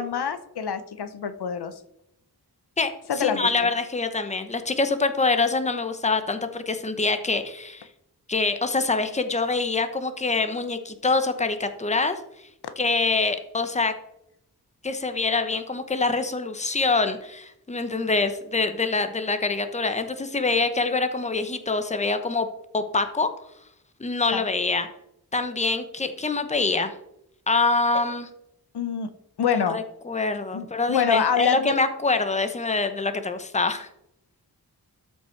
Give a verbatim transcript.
más que las chicas superpoderosas. ¿Qué? Sí, la no, la verdad es que yo también. Las chicas superpoderosas no me gustaba tanto porque sentía que, que, o sea, sabes que yo veía como que muñequitos o caricaturas que, o sea, que se viera bien como que la resolución, ¿me entendés? De, de la, de la caricatura. Entonces si veía que algo era como viejito o se veía como opaco, no lo Ah, veía. También, ¿qué, qué más veía? Am, mm, no bueno, recuerdo, pero bueno, dime, es lo que me hablando, acuerdo, decime de, de lo que te gustaba.